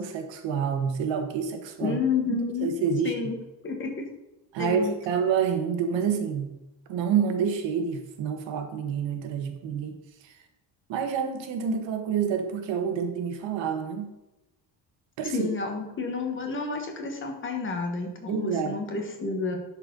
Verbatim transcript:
sexual, sei lá o que, sexual. Não sei se Uhum, existe. sim. Aí eu Sim. ficava rindo, mas assim, não, não deixei de não falar com ninguém, não interagir com ninguém. Mas já não tinha tanta aquela curiosidade porque algo dentro de mim falava, né? Precisa. Sim, é algo que não, não vai te acrescentar em nada, então você não Exato. precisa.